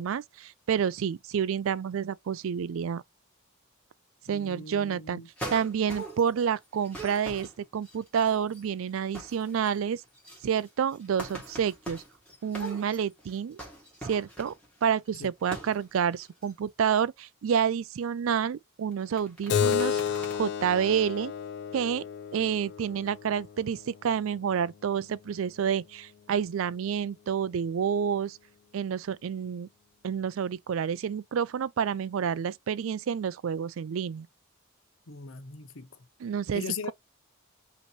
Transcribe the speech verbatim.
más, pero sí, sí brindamos esa posibilidad. Señor Jonathan, también por la compra de este computador vienen adicionales, ¿cierto? Dos obsequios, un maletín, ¿cierto? Para que usted pueda cargar su computador y adicional unos audífonos J B L que eh, tienen la característica de mejorar todo este proceso de aislamiento, de voz, en los... En, en los auriculares y el micrófono para mejorar la experiencia en los juegos en línea. Magnífico. No sé si...